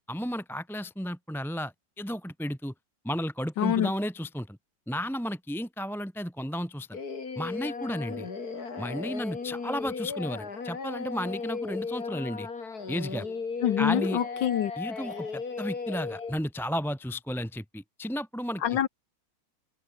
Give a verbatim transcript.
అమ్మ మనకు ఆకలేస్తున్నప్పుడల్లా ఏదో ఒకటి పెడుతూ, మనల్ని కడుపు అవును. నింపుదామనే చూస్తూ ఉంటుంది. నాన్న మనకి ఏం కావాలంటే అది కొందామని చూస్తారు. మా అన్నయ్య కూడానండి. మా అన్నయ్య నన్ను చాలా బా చూసుకునేవారండి. చెప్పాలంటే మా అన్నయ్యకి నాకు రెండు సంవత్సరాలండి ఏజ్ గ్యాప్. హుహు. కానీ ఓకే. ఏదో ఒక పెద్ద వ్యక్తిలాగా నన్ను చాలా బా చూసుకోవాలని చెప్పి చిన్నప్పుడు మనకి అన్నం